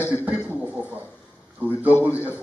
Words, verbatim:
the people of Offa to redouble the effort.